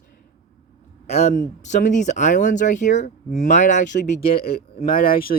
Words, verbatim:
Um, some of these islands right here might actually be get, might actually